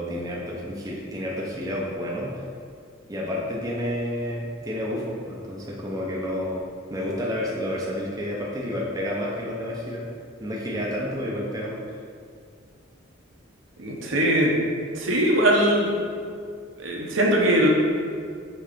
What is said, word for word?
tiene harto jengibre, tiene harto agilado, bueno, y aparte tiene, tiene bufo, entonces como que lo, me gusta la, la versatilidad que hay aparte, que igual pega más que los de la gira, no gira tanto, pero igual pega más. Sí, sí, igual siento que